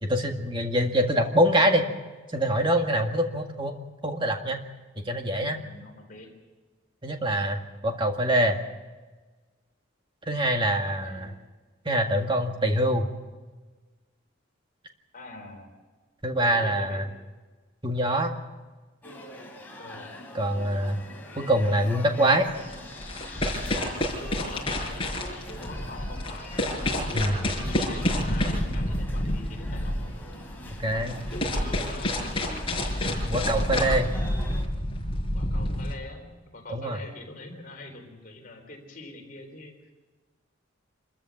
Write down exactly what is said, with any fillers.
Vậy tôi sẽ vậy, vậy, vậy tôi đọc bốn cái đi, xin tôi hỏi đố cái nào thua thua thua thua tôi đọc nha, thì cho nó dễ nhá. Không biết. Thứ nhất là quả cầu pha lê, thứ hai là thứ hai là tượng con tỳ hưu, À, thứ ba là chuông gió, còn à, cuối cùng là gương bắt quái. Ừ. Ok, quả cầu pha lê. quả cầu pha lê á. Quả cầu Đúng pha rồi. lê thì lúc đấy người ta hay dùng nghĩ là tiên tri này kia chứ.